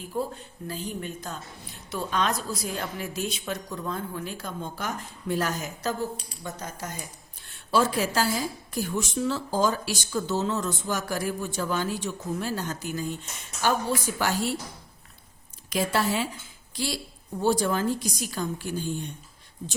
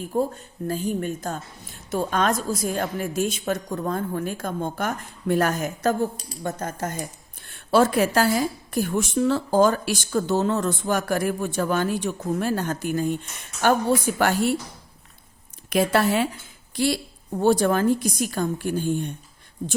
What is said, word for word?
को नहीं मिलता, तो आज उसे अपने देश पर कुर्बान होने का मौका मिला है। तब वो बताता है और कहता है कि हुस्न और इश्क दोनों रुसवा करे वो जवानी जो खून में नहाती नहीं। अब वो सिपाही कहता है कि वो जवानी किसी काम की नहीं है।